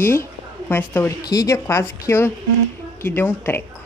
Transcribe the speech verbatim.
E com esta orquídea quase que, eu, que deu um treco.